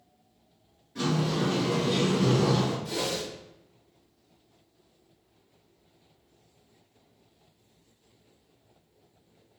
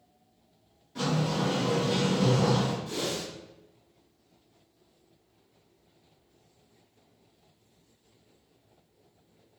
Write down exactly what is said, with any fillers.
(no speech)